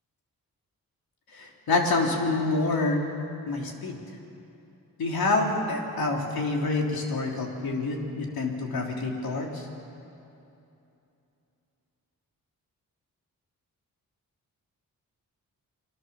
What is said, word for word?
That sounds more my speed. Do you have a a favorite historical period you tend to gravitate towards?